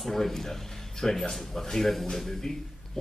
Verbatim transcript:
სურებიდან ჩვენი ასე ვთქვათ ღირებულებები